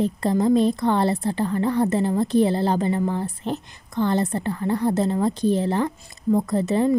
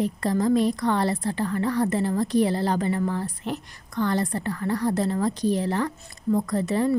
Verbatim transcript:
එක්කම මේ කාලසටහන හදනවා කියලා ලබන මාසේ කාලසටහන හදනවා කියලා. මොකද